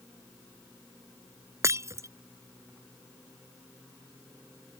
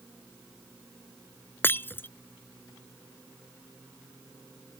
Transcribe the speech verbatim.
(no speech)